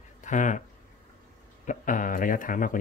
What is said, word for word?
ถ้าระยะทางมากกว่า